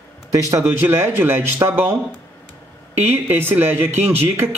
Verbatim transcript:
Testador de L E D, o L E D está bom. E esse L E D aqui indica